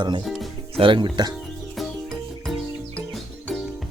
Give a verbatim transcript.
नाही. सरंग बिट्टा.